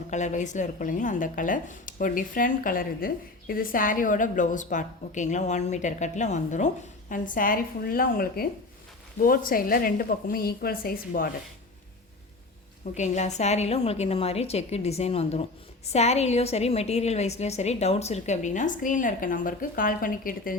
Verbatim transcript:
Colour வைஸில் இருக்கும் இல்லைங்களா அந்த கலர், ஒரு டிஃப்ரெண்ட் கலர் இது. இது சாரியோட ப்ளவுஸ் பார்ட் ஓகேங்களா, ஒன் மீட்டர் கட்டில் வந்துடும். அண்ட் சாரீ ஃபுல்லாக உங்களுக்கு போத் சைடில் ரெண்டு பக்கமும் ஈக்குவல் சைஸ் பார்டர் ஓகேங்களா. சாரியில் உங்களுக்கு இந்த மாதிரி செக்கு டிசைன் வந்துடும். சாரிலையோ சரி மெட்டீரியல் வைஸ்லேயோ சரி டவுட்ஸ் இருக்குது அப்படின்னா ஸ்க்ரீனில் இருக்க நம்பருக்கு கால் பண்ணி கேட்டு